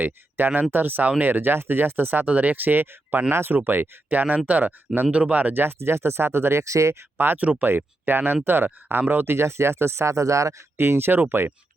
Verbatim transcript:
त्यानंतर सावनेर जास्तीत जास्त सात हजार एकशे पन्नास रुपये, त्यानंतर नंदुरबार जास्तीत जास्त सात हजार एकशे पाच रुपये, त्यानंतर अमरावती जास्तीत जास्त सात हजार तीनशे रुपये,